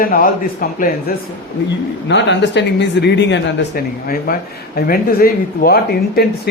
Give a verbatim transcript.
And all these compliances, not understanding means reading and understanding. I, I meant to say with what intent